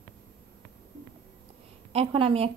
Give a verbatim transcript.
এখন আমি এক